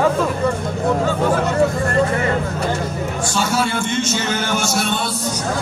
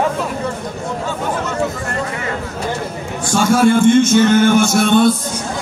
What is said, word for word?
Sakarya Büyükşehir Belediye Başkanımız